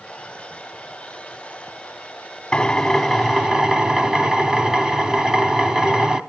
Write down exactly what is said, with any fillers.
(no speech)